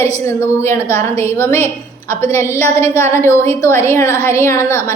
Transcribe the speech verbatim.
ധരിച്ച് നിന്നു പോവുകയാണ്. കാരണം ദൈവമേ, അപ്പം ഇതിനെല്ലാത്തിനും കാരണം രോഹിത്തും ഹരിയാണ് ഹരിയാണെന്ന്